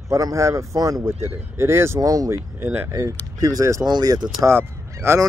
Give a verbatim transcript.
but I'm having fun with it. It is lonely, and, and people say it's lonely at the top. I don't